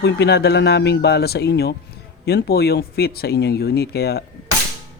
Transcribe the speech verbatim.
po yung pinadala naming bala sa inyo, yun po yung fit sa inyong unit. Kaya